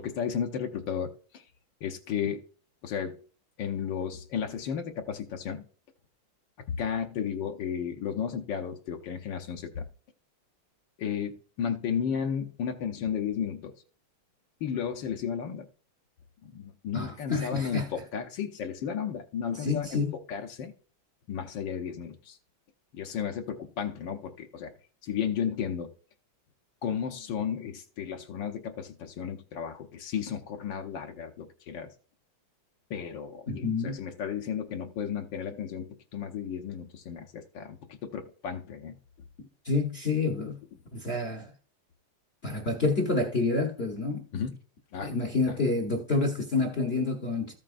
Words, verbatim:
Lo que está diciendo este reclutador es que, o sea, en, los, en las sesiones de capacitación, acá te digo, eh, los nuevos empleados, digo, que eran generación Z, eh, mantenían una atención de diez minutos y luego se les iba la onda. No alcanzaban a enfocar, sí, se les iba la onda, no alcanzaban sí, sí. a enfocarse más allá de diez minutos. Y eso se me hace preocupante, ¿no? Porque, o sea, si bien yo entiendo cómo son este, las jornadas de capacitación en tu trabajo, que sí son jornadas largas, lo que quieras, pero, oye, uh-huh. o sea, si me estás diciendo que no puedes mantener la atención un poquito más de diez minutos, se me hace hasta un poquito preocupante, ¿eh? Sí, sí, o sea, para cualquier tipo de actividad, pues, ¿no? Uh-huh. Ah, Imagínate ah. doctores que están aprendiendo con